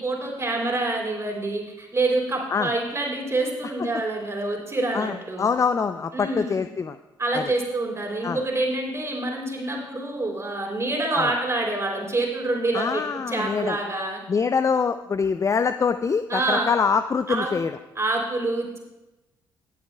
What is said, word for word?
Photo camera అనివ్వండి, లేదు కప్ప ఆ! ఇట్లాంటివి చేస్తూ ఉండేవాళ్ళం గదా! వచ్చి ఆ! రానట్టు. అవునవునవును. అప్పట్లో హ్మ్. చేసేవారు. అలా అది. చేస్తూ ఉంటారు. ఆ! ఇంకొకటేంటంటే మనం చిన్నప్పుడు ఆహ్, నీడలో అవును. ఆటలాడేవాళ్ళం. చేతులు రెండు ఇలా ఆ! పెట్టి నీడలు. చేపలాగా. నీడలో ఇప్పుడు ఈ వేళ్ళతోటి ఆ! రకరకాల ఆకృతులు ఆకు చేయడం. ఆకులు